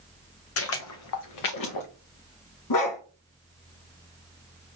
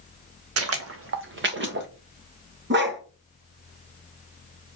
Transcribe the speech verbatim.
(no speech)